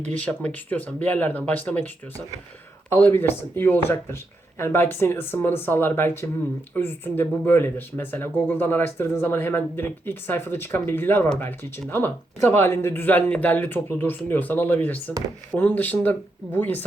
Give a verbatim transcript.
giriş yapmak istiyorsan, bir yerlerden başlamak istiyorsan alabilirsin. İyi olacaktır. Yani belki senin ısınmanı sağlar. Belki hmm, öz üstünde bu böyledir. Mesela Google'dan araştırdığın zaman hemen direkt ilk sayfada çıkan bilgiler var belki içinde. Ama kitap halinde düzenli, derli toplu dursun diyorsan alabilirsin. Onun dışında bu insan